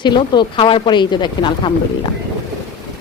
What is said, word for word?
ছিল, তো খাওয়ার পরে এই যে দেখেন আলহামদুলিল্লাহ।